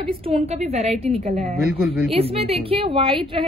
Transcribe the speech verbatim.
अभी स्टोन का भी वैरायटी निकला है। बिल्कुल बिल्कुल इसमें देखिए व्हाइट